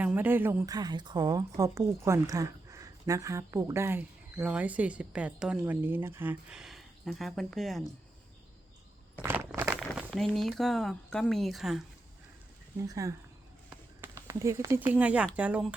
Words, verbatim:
ยังไม่ได้ลงขายขอขอปลูกก่อนค่ะนะคะปลูกได้ร้อยสี่สิบแปดต้นวันนี้นะคะนะคะเพื่อนๆในนี้ก็ก็มีค่ะนี่ค่ะบางทีก็จริงๆอยากจะลง